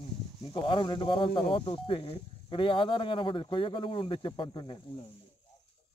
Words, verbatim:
ఇంకో వారం రెండు వారాల తర్వాత వస్తే ఇక్కడ ఏ ఆధారం కనబడేది కొయ్యకలు కూడా ఉండే చెప్పంటుండే